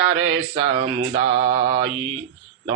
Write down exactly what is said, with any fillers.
रे समुदाय।